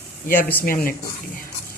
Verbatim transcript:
ये अब इसमें हमने कूट लिया।